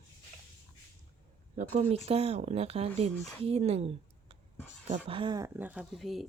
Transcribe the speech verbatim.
แล้วก็มีเก้านะคะเด่นที่หนึ่งกับห้านะคะพี่